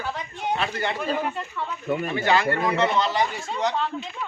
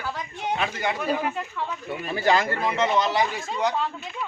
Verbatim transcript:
আমি Jahangir Mondal wild life rescuer.